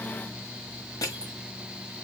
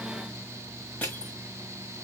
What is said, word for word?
(no speech)